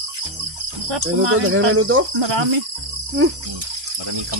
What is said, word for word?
Masarap kumain. Luto, daghan na luto? Marami. Hmm. Marami ka